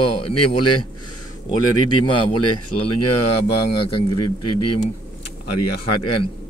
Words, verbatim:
Oh, ni boleh boleh redeem lah, boleh. Selalunya abang akan redeem hari Ahad kan.